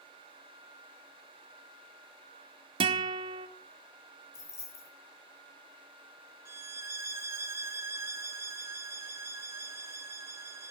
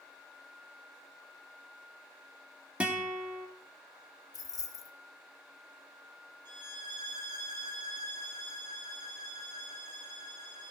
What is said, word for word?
(no speech)